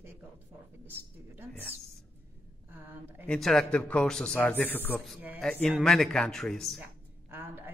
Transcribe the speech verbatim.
difficult for Finnish students. Yes. And interactive courses are difficult yes, in many countries. Yeah. And